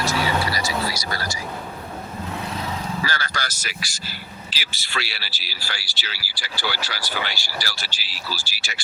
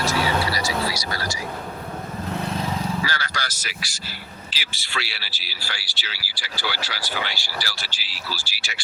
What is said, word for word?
and kinetic feasibility. Nanopause six. Gibbs free energy in phase during eutectoid transformation. Delta G equals G-text